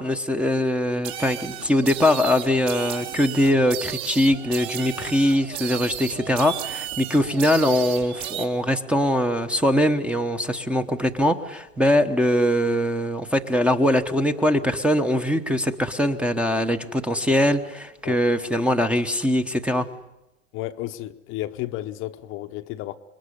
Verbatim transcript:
ne, euh, enfin, qui au départ avait euh, que des euh, critiques, du mépris, qui se faisait rejeter, et cetera. Mais qu'au final, en, en restant euh, soi-même et en s'assumant complètement, ben le, en fait, la, la roue elle a tourné quoi. Les personnes ont vu que cette personne, ben, elle a, elle a du potentiel, que finalement elle a réussi, et cetera. Ouais, aussi. Et après, bah, les autres vont regretter d'avoir